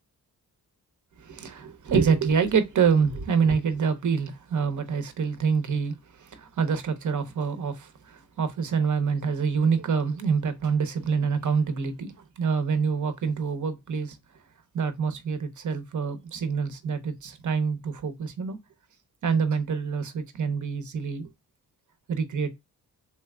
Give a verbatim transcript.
Exactly. I get. Um, I mean, I get the appeal, uh, but I still think he, uh, the structure of uh, of office environment has a unique um, impact on discipline and accountability. Uh, when you walk into a workplace, the atmosphere itself uh, signals that it's time to focus. You know, and the mental uh, switch can be easily recreated